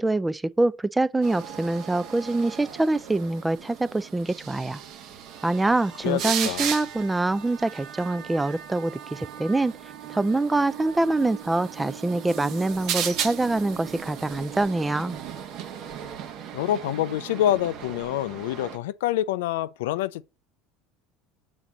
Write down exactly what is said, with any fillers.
시도해 보시고 부작용이 없으면서 꾸준히 실천할 수 있는 걸 찾아보시는 게 좋아요. 만약 증상이 그래야겠다. 심하거나 혼자 결정하기 어렵다고 느끼실 때는 전문가와 상담하면서 자신에게 맞는 방법을 찾아가는 것이 가장 안전해요. 여러 방법을 시도하다 보면 오히려 더 헷갈리거나 불안해질